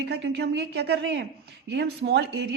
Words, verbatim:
देखा, क्योंकि हम ये क्या कर रहे हैं, ये हम स्मॉल एरिया